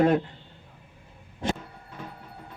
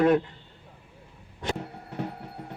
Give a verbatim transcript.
ini